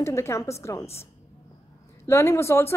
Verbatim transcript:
in the campus grounds. Learning was also